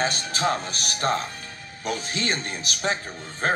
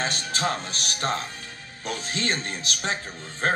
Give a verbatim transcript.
Thomas stopped. Both he and the inspector were very